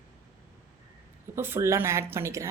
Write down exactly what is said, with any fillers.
இப்போ ஃபுல்லாக நான் ஆட் பண்ணிக்கிறேன்.